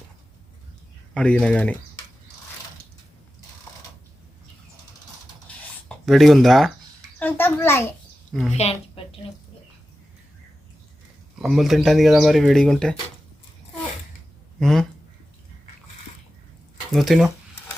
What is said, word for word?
అడిగినా కానీ. రెడీ ఉందా? మమ్మల్ని తింటుంది కదా మరి వేడిగా ఉంటే. నువ్వు తిను.